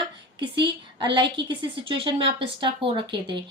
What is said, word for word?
किसी लाइक की किसी सिचुएशन में आप स्टक हो रखे थे,